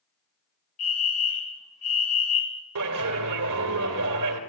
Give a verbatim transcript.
(no speech)